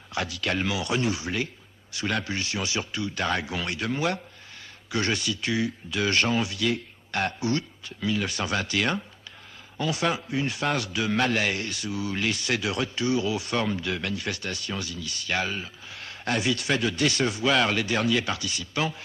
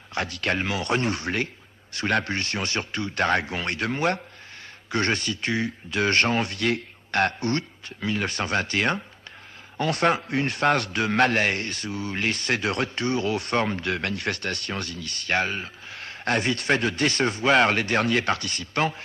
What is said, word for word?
radicalement renouvelée, sous l'impulsion surtout d'Aragon et de moi, que je situe de janvier à août mille neuf cent vingt et un. Enfin, une phase de malaise où l'essai de retour aux formes de manifestations initiales a vite fait de décevoir les derniers participants